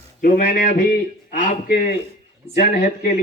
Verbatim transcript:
जो मैंने अभी आपके जनहित के लिए